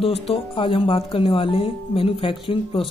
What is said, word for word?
दोस्तों आज हम बात करने वाले हैं मैन्युफैक्चरिंग प्रोसेस